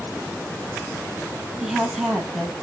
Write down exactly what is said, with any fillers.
He has had that